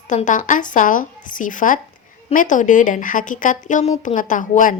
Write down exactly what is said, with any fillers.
tentang asal, sifat, metode, dan hakikat ilmu pengetahuan.